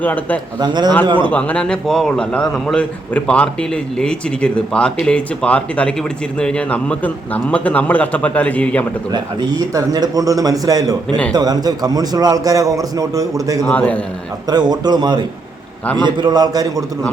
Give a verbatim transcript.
അടുത്ത ആൾക്ക് കൊടുക്കും. അങ്ങനെ തന്നെ പോവുള്ളൂ. അല്ലാതെ നമ്മൾ ഒരു പാർട്ടിയിൽ ലയിച്ചിരിക്കരുത്. പാർട്ടി ലയിച്ച് പാർട്ടി തലയ്ക്ക് പിടിച്ചിരുന്നു കഴിഞ്ഞാൽ നമുക്ക് നമുക്ക് നമ്മൾ കഷ്ടപ്പെട്ടാലേ ജീവിക്കാൻ പറ്റത്തുള്ളൂ. അത് ഈ തെരഞ്ഞെടുപ്പ് കൊണ്ടുവന്ന് മനസ്സിലായല്ലോ. പിന്നെ കമ്മ്യൂണിസ്റ്റുള്ള ആൾക്കാരെ കോൺഗ്രസിന് വോട്ട് കൊടുത്തേക്കുന്നത്. അതെ അതെ അത്ര വോട്ടുകൾ മാറി. കാരണം ബി ജെ പിയിലുള്ള ആൾക്കാരും കൊടുത്തിട്ടുണ്ട്.